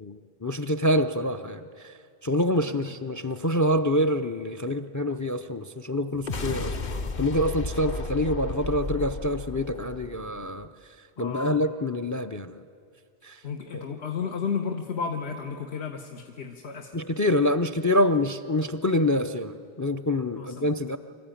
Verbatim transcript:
مش بتتهانوا بصراحة يعني. شغلكم مش مش مش ما فيهوش الهاردوير اللي يخليكوا تتهانوا فيه اصلا، بس شغلكم كله سوفت وير اصلا. انت ممكن اصلا تشتغل في الخليج وبعد فترة ترجع تشتغل في بيتك عادي، آه، جنب اه اهلك من اللاب يعني. ممكن انتوا اظن اظن برضو في بعض المجالات عندكم كده بس مش كتير مش للاسف. كتيرة، لا مش كتيرة، ومش مش لكل الناس يعني، لازم تكون بالظبط. ادفانسد.